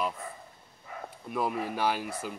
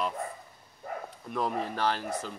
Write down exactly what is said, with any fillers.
normally a nine and some